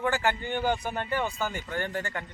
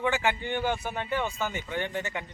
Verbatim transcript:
కూడా కంటిన్యూగా వస్తుందంటే వస్తుంది. ప్రజెంట్ అయితే కంటిన్యూ